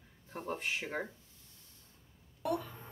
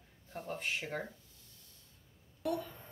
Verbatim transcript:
cup of sugar.